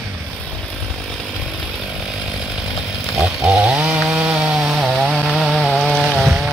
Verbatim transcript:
(no speech)